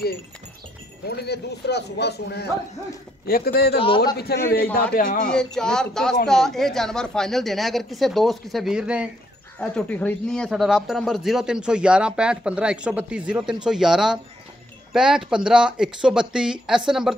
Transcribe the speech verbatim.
ਹੁਣ ਇਹਨੇ ਦੂਸਰਾ ਸੁਬਾ ਸੁਣਿਆ ਇੱਕ ਤੇ ਇਹਦਾ ਲੋਡ ਪਿੱਛੇ ਮੈਂ ਵੇਚਦਾ ਪਿਆ ਇਹ ਚਾਰ दस ਦਾ ਇਹ ਜਾਨਵਰ ਫਾਈਨਲ ਦੇਣਾ ਅਗਰ ਕਿਸੇ ਦੋਸਤ ਕਿਸੇ ਵੀਰ ਨੇ ਇਹ ਝੋਟੀ ਖਰੀਦਣੀ ਹੈ ਸਾਡਾ ਰਾਬਤਾ ਨੰਬਰ ਜ਼ੀਰੋ तीन सौ ग्यारह पैंठ पंद्रह एक सौ बत्ती ਜ਼ੀਰੋ तीन सौ ग्यारह पैंठ पंद्रह एक सौ बत्ती इस नंबर